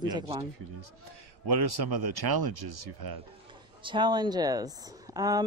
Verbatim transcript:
We yeah, took long. A few days. What are some of the challenges you've had? Challenges. Um,